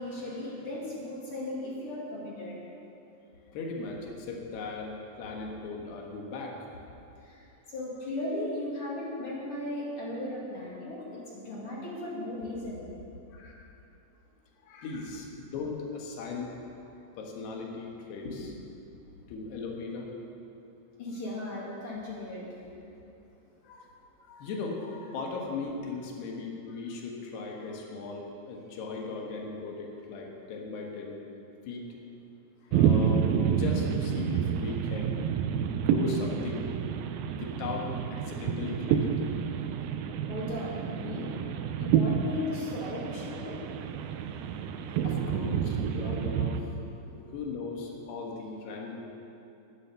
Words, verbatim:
initially, then smooth sailing if you are committed. Pretty much, except that planet don't argue back. So clearly, you haven't met my aloe vera plant. You know, it's dramatic for no reason. Please don't assign personality traits to aloe vera. Yeah, I will continue it. You know, part of me thinks maybe we should try a small, a joint organic project like ten by ten feet, uh, just to see if we can grow something without accidentally killing it. Hold on, me? You want me in the soil or shallow? Of course, we are one of who knows all the random